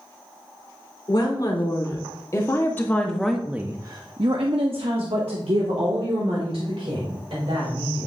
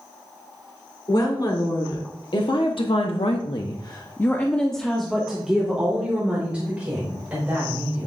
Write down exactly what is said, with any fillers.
Well, my lord, if I have divined rightly, your eminence has but to give all your money to the king, and that immediately.